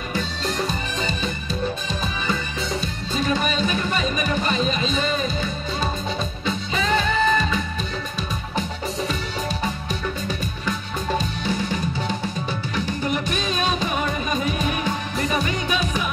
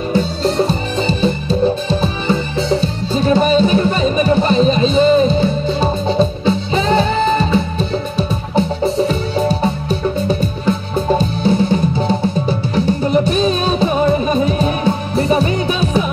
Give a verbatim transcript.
(no speech)